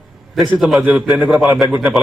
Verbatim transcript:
Kasi ito, plane ko na parang bagot na pala.